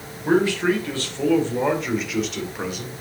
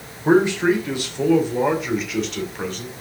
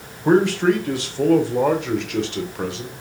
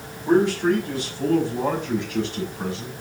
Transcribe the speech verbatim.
Queer Street is full of lodgers just at present.